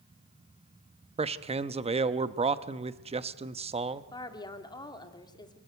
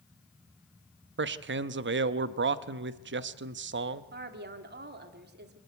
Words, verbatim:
Fresh cans of ale were brought, and with jest and song, far beyond all others is